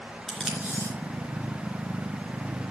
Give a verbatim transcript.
(no speech)